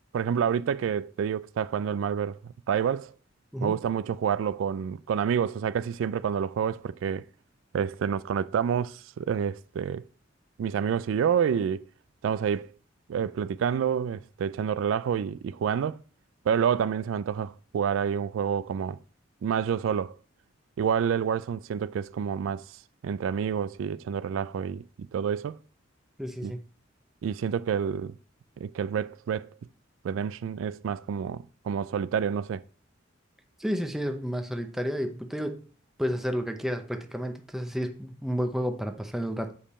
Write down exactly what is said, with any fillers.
Por ejemplo, ahorita que te digo que estaba jugando el Marvel Rivals, me Ujú. gusta mucho jugarlo con, con amigos. O sea, casi siempre cuando lo juego es porque este, nos conectamos, este, mis amigos y yo, y estamos ahí eh, platicando, este, echando relajo y, y jugando. Pero luego también se me antoja jugar ahí un juego como más yo solo. Igual el Warzone siento que es como más entre amigos y echando relajo y, y todo eso. Sí, sí, Y, sí. y siento que el, que el Red, Red Redemption es más como, como solitario, no sé. Sí, sí, sí, es más solitario y pues, te digo, puedes hacer lo que quieras prácticamente. Entonces sí es un buen juego para pasar el rato.